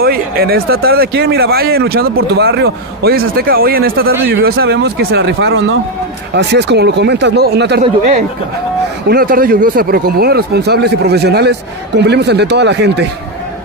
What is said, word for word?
Hoy, en esta tarde, aquí en Miravalle, luchando por tu barrio. Oye, Azteca, hoy en esta tarde lluviosa vemos que se la rifaron, ¿no? Así es, como lo comentas, ¿no? Una tarde lluviosa, una tarde lluviosa, pero como buenos responsables y profesionales, cumplimos ante toda la gente.